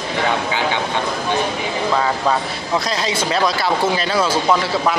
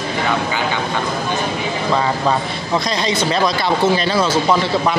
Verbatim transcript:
làm cá chấm khăn và và có khai hay sầm bé và cao cung ngày nó ngồi sụp pon thôi các bạn